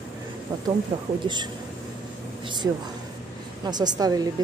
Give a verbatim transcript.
Потом проходишь все. Нас оставили без